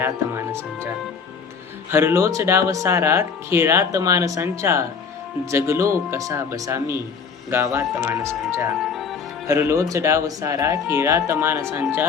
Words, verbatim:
खेळात मानसांच्या, हरलोच डाव सारा खेळात मानसांच्या, जगलो कसा बसा मी गावात मानसांच्या, हरलोच डाव सारा खेळात मानसांच्या.